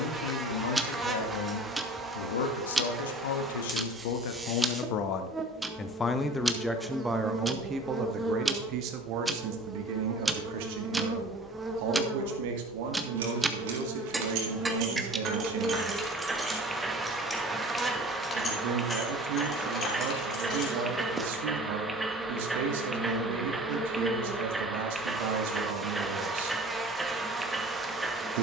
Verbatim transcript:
People now traveling for work, selfish politicians, both at home and abroad. And finally, the rejection by our own people of the greatest piece of work since the beginning of the Christian era. All of which makes one who knows the real situation hang his head in shame. To bring gratitude to the heart of every wife and sweetheart whose face has been bathed in tears as the last goodbyes are on their lips.